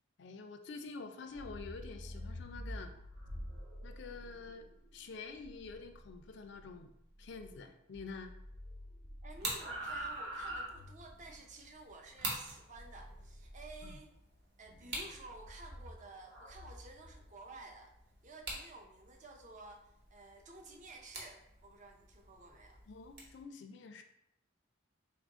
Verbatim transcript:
哎，我最近我发现我有一点喜欢上那个那个悬疑有点恐怖的那种片子，哎你呢？哎，那种片我看的不多，但是其实我是喜欢的。哎，呃，比如说我看过的，我看过其实都是国外的，一个挺有名的叫做呃《终极面试》，我不知道你听说过没有？哦，终极面试，